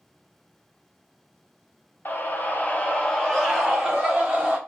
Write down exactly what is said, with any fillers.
(no speech)